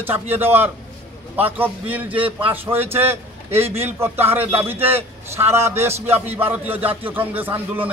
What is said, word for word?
চাপিয়ে দেওয়ার ওয়াকফ বিল যে পাশ হয়েছে এই বিল প্রত্যাহারের দাবিতে সারা দেশব্যাপী ভারতীয় জাতীয় কংগ্রেস আন্দোলনে